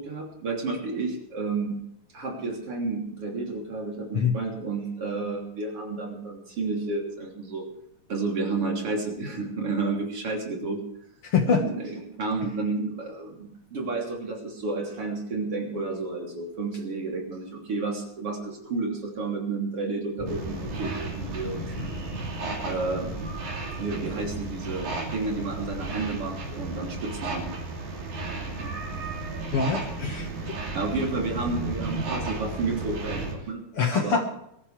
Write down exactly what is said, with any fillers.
gehabt, weil zum Beispiel ich ähm, habe jetzt keinen drei D-Drucker, aber ich habe einen Freund und äh, wir haben damit dann ziemliche, sag ich mal so, also wir haben halt Scheiße, wir haben wirklich Scheiße gedruckt. und, äh, und dann, äh, du weißt doch, wie das ist, so als kleines Kind denkt oder so, als so fünfzehnjähriger denkt man sich, okay, was, was ist cool ist, was kann man mit einem drei D-Drucker drucken? Okay, äh, wie, wie heißen diese Dinge, die man an seine Hände macht und dann Spitzen hat? Ja. Ja, auf jeden Fall, wir haben, wir haben Waffen gedruckt einfach, ne? Aber